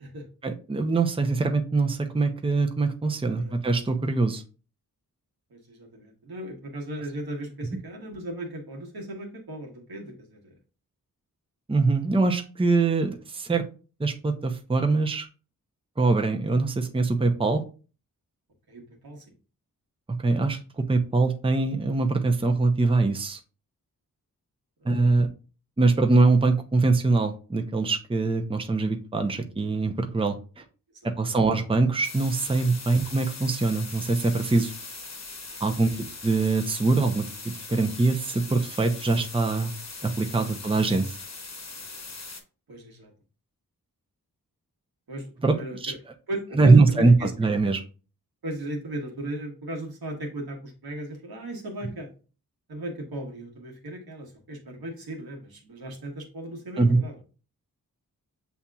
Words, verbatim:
Eh, não sei, sinceramente não sei como é que como é que funciona, Aham. até estou curioso. Pois, exatamente. Não, e por acaso a gente às vezes pensa que: "Ah, não, mas a banca co" não sei se a banca cobra, depende, quer dizer, eh Uhum. Eu acho que certas plataformas cobrem. Eu não sei se conhece o PayPal. ok, o PayPal sim. Ok, acho que o PayPal tem uma proteção relativa a isso. Ah, Ah, mas pronto, não é um banco convencional, daqueles que nós estamos habituados aqui em Portugal. Em exato. relação aos bancos, não sei bem como é que funciona. Não sei se é preciso algum tipo de seguro, algum tipo de garantia, se por defeito já está aplicado a toda a gente. Pois, exato. Pois, porque Pronto, também mas, ter pois, eh, não sei, exatamente, é não que faço isso ideia mesmo. pois, exatamente, na altura, por acaso eu estava até a comentar com os colegas, e eles falaram: "Ah, isso a banca a banca cobre", e eu também fiquei naquela, só: "Ok, espero bem que sim, não é?" Mas mas às tantas pode não ser bem Uhum. verdade.